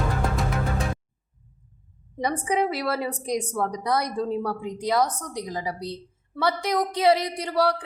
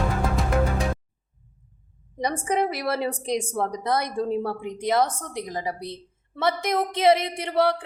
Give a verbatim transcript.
ನಮಸ್ಕಾರ, ವಿವೋ ನ್ಯೂಸ್ಗೆ ಸ್ವಾಗತ. ಇದು ನಿಮ್ಮ ಪ್ರೀತಿಯ ಸುದ್ದಿಗಳ ಡಬ್ಬಿ. ಮತ್ತೆ ಉಕ್ಕಿ ಹರಿಯುತ್ತಿರುವ